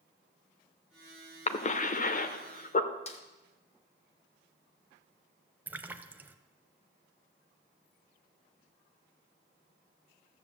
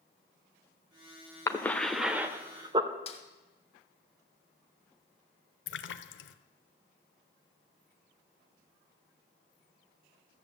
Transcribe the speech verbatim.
(no speech)